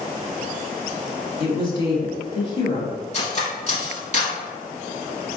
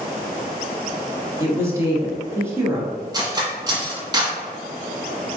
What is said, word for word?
It was David, the hero.